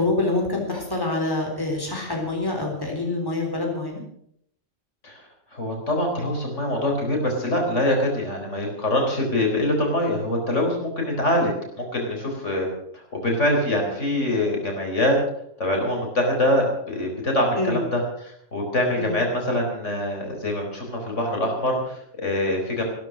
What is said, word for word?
الحروب اللي ممكن تحصل على آآ شَح المَيّة أو تقليل المَيّة في بلد معيّنة؟ هو طبعًا تلوث المَيّة موضوع كبير، بس لأ، لا يكاد يعني ما يتقارنش ب بقلة المَيّة، هو التلوث ممكن يتعالج، ممكن نشوف وبالفعل في يعني في جمعيات تبع الأمم المتحدة ب بتدعم إمم، الكلام ده، وبتعمل إمم. جمعيات مثلًا زي ما بنشوفنا في البحر الأحمر، آآ في جم